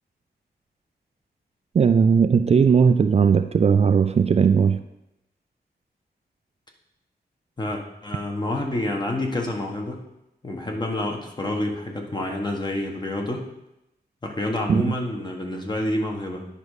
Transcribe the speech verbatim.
آه، انت ايه المواهب اللي عندك كده؟ عرفني كده ايه المواهب. آه، آه، مواهبي أنا عندي كذا موهبة، وبحب أملأ وقت فراغي بحاجات معينة زي الرياضة. الرياضة مم. عموما بالنسبة لي دي موهبة.